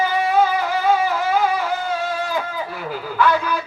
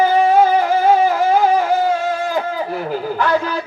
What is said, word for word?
(no speech)